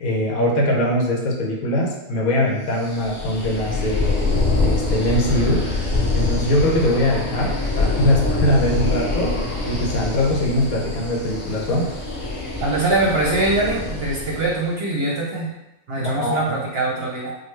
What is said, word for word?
Eh, ahorita que hablamos de estas películas, me voy a aventar un maratón de las de este, el M C U. Entonces yo creo que te voy a dejar para que las puedas ver un rato y pues al rato seguimos platicando de películas, ¿no? A la sala me pareció, Yanni. Este, cuídate mucho y diviértete. Nos echamos una platicada otro día.